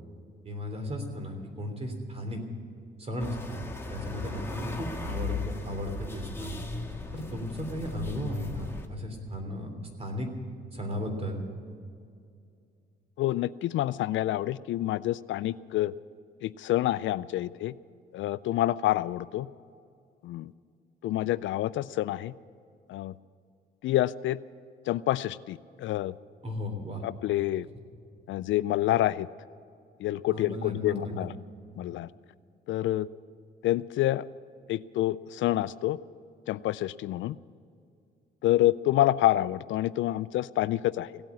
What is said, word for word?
की माझं असं असतं ना, की कोणते स्थानिक सण असतात, त्याच्यामध्ये मला खूप आवडतं आवडते गोष्ट. तर तुमचा काही अनुभव आहे का? असे स्थान स्थानिक सणाबद्दल? हो, नक्कीच मला सांगायला आवडेल, की माझं स्थानिक अ, एक सण आहे आमच्या इथे. अ, तो मला फार आवडतो. हं. तो माझ्या गावाचाच सण आहे. अ, ती असते चंपाषष्ठी. अ, हो, हो. वाह! आपले अ, जे मल्हार आहेत, हां, येलकोट-येलकोट मल्हार, जे हां, मल्हार, मल्हार. मल्हार. तर अ, त्यांचा एक तो सण असतो चंपाषष्ठी म्हणून. तर तो मला फार आवडतो आणि तो आमचा स्थानिकच आहे.